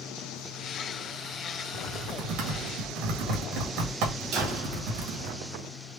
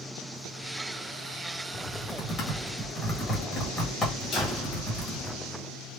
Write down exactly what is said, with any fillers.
(no speech)